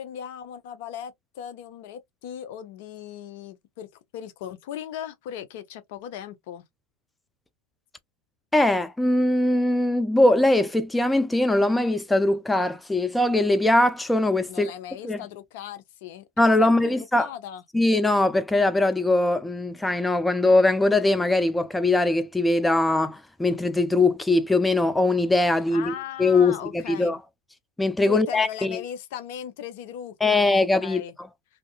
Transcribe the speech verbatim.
prendiamo una palette di ombretti o di per, per il contouring, pure che c'è poco tempo. Eh, mm, boh, lei effettivamente io non l'ho mai vista truccarsi. So che le piacciono Non queste l'hai mai vista cose. truccarsi? No, È non l'ho mai sempre vista. truccata? Sì, no, perché però dico, mm, sai, no, quando vengo da te magari può capitare che ti veda mentre ti trucchi, più o meno ho un'idea di, di che Ah, usi, ok. capito? Mentre con Ok, non l'hai mai lei, vista mentre si trucca? eh, Ok. capito?